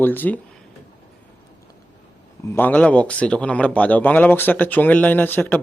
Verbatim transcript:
বলছি বাংলা বক্সে যখন আমরা বাজাবো, বাংলা বক্সে একটা চোঙের লাইন আছে, একটা